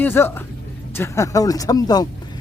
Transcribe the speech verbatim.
그래서 자 오늘 참돔